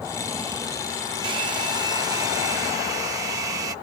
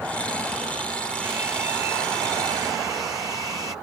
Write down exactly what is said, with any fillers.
(no speech)